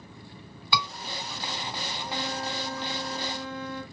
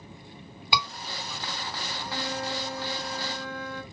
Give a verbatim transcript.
(no speech)